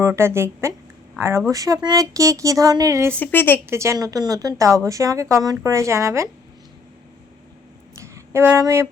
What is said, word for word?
পুরোটা দেখবেন। আর অবশ্যই আপনারা কে কী ধরনের রেসিপি দেখতে চান নতুন নতুন তা অবশ্যই আমাকে কমেন্ট করে জানাবেন। এবার আমি